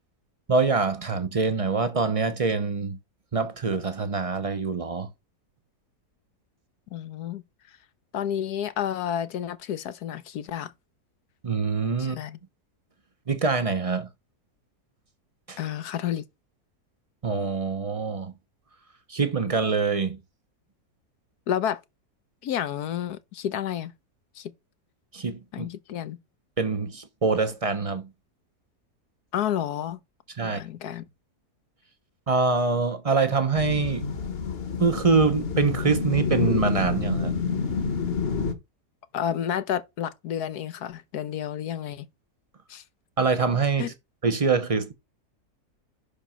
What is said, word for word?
เราอยากถามเจนหน่อยว่าตอนเนี้ยเจนนับถือศาสนาอะไรอยู่หรออืมตอนนี้เออเจนนับถือศาสนาคริสต์อะอืมใช่นิกายไหนฮะอ่าคาทอลิกอ๋อคิดเหมือนกันเลยแล้วแบบพี่หยางคิดอะไรอะคิดคิดอังคิดเรียนเป็นโปรเตสแตนต์ครับอ้าวเหรอใช่เหมือนกันเอ่ออะไรทำให้คือคือเป็นคริสต์นี่เป็นมานานยังฮะเออน่าจะหลักเดือนเองค่ะเดือนเดียวหรือยังไงอะไรทำให้ไปเชื่อคริสต์